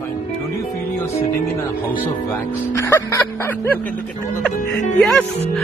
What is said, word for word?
Don't you feel you're sitting in a house of wax? Look at, look at all of them. Yes!